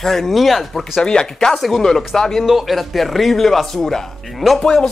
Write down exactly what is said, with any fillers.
genial, porque sabía que cada segundo de lo que estaba viendo era terrible basura y no podíamos